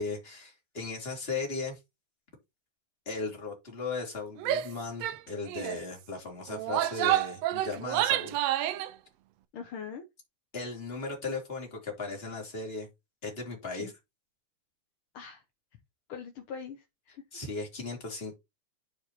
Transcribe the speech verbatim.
En esa serie, el rótulo de Saul Goodman, el de la famosa frase de llama Ajá. El número telefónico que aparece en la serie es de mi país. Ah, ¿cuál es tu país? Sí, es quinientos cinco.